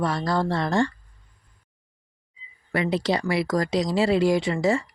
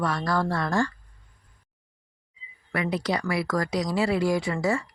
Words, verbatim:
വാങ്ങാവുന്നതാണ്. വെണ്ടയ്ക്ക മെഴുക്കുവരട്ടി അങ്ങനെ റെഡി ആയിട്ടുണ്ട്.